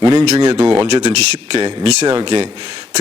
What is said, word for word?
운행 중에도 언제든지 쉽게 미세하게